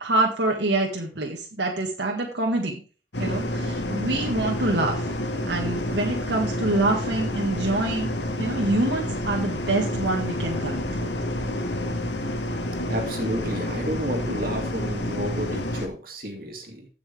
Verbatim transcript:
hard for A I to replace. That is stand-up comedy. You know, we want to laugh, and when it comes to laughing, enjoying, you know, humans are the best one we can connect. Absolutely. I don't want to laugh when nobody jokes seriously.